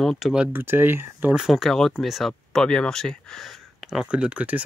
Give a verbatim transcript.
Tomate bouteille dans le fond carotte, mais ça n'a pas bien marché. Alors que de l'autre côté, ça